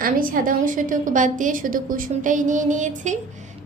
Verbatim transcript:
আমি সাদা অংশটুকু বাদ দিয়ে শুধু কুসুমটাই নিয়ে নিয়েছি।